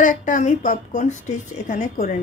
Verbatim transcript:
একটা আমি popcorn stitch এখানে করে